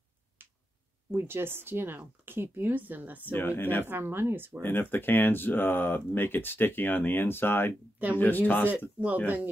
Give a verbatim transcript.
we just, you know, keep using this so yeah, we get if, our money's worth. And if the cans uh, make it sticky on the inside, then we use it. Well, yeah. then